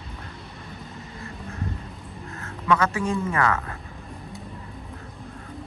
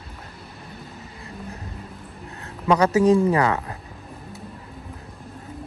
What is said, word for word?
Makatingin nga.